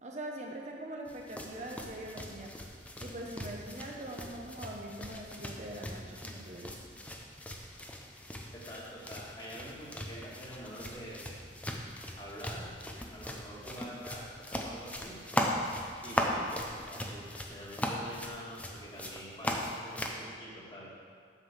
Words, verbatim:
O sea, siempre está como la expectativa de que hay una señal. Y pues si no hay señal, te vamos a dormir como a las siete de la noche. Exacto, o sea, hay algo que quiere hacer un modo de hablar, a lo mejor tú vas a hablar o algo así, y te lo digo nada más porque también pasa un poquito, tal.